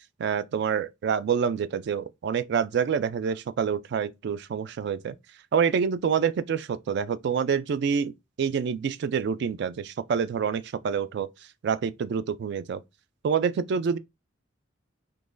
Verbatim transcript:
আ তোমার রা বললাম যেটা যে অনেক রাত জাগলে দেখা যায় সকালে ওঠা একটু সমস্যা হয়ে যায়। আবার এটা কিন্তু তোমাদের ক্ষেত্রেও সত্য। দেখো তোমাদের যদি এই যে নির্দিষ্ট যে রুটিনটা যে সকালে ধরো অনেক সকালে ওঠো, রাতে একটু দ্রুত ঘুমিয়ে যাও। তোমাদের ক্ষেত্রেও যদি